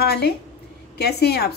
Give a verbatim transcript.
हाल है, कैसे हैं आप